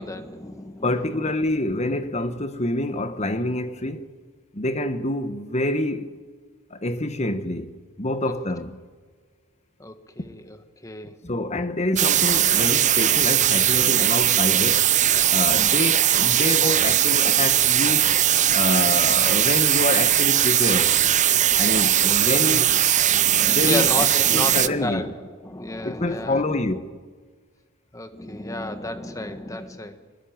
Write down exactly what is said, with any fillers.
particularly when it comes to swimming or climbing a tree. They can do very efficiently, both of Okay, them. okay, okay. So, and there is something very special and fascinating about tigers. Uh, they they won't actually attack you uh, when you are actually prepared. I mean, when they Yeah, will not attack you not in the suddenly, correct. it Yeah, will yeah. follow you. Okay, yeah, that's right. That's right.